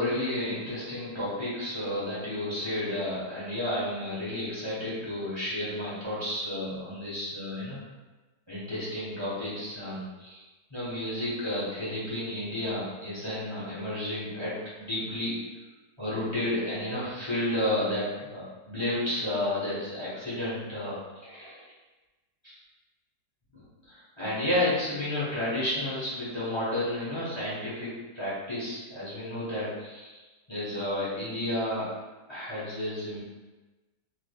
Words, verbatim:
Really interesting topics uh, that you said, uh, and yeah, I'm uh, really excited to share my thoughts uh, on this, uh, you know, interesting topics. Um, you know, music uh, therapy in India is an uh, emerging at deeply rooted and you know field uh, that uh, blends uh, that is accident uh, and yeah, it's been a traditionals with the modern you know scientific practice. As we know that is uh, India has its